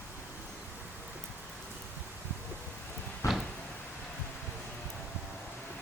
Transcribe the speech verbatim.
(no speech)